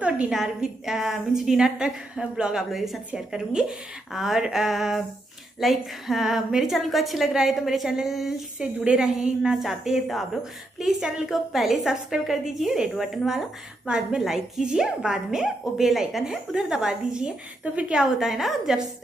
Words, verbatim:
तो डिनर भी means dinner तक ब्लॉग आप लोगों के साथ शेयर करूँगी। और लाइक like, मेरे चैनल को अच्छा लग रहा है तो मेरे चैनल से जुड़े रहना चाहते हैं तो आप लोग प्लीज़ चैनल को पहले सब्सक्राइब कर दीजिए रेड बटन वाला, बाद में लाइक कीजिए, बाद में वो बेल आइकन है उधर दबा दीजिए। तो फिर क्या होता है ना, जब